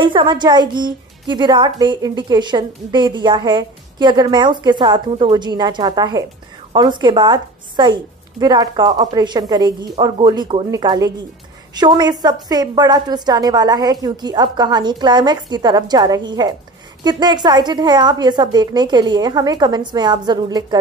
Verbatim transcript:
समझ जाएगी कि विराट ने इंडिकेशन दे दिया है कि अगर मैं उसके साथ हूं तो वो जीना चाहता है। और उसके बाद सई विराट का ऑपरेशन करेगी और गोली को निकालेगी। शो में सबसे बड़ा ट्विस्ट आने वाला है क्योंकि अब कहानी क्लाइमैक्स की तरफ जा रही है। कितने एक्साइटेड हैं आप ये सब देखने के लिए, हमें कमेंट्स में आप जरूर लिख कर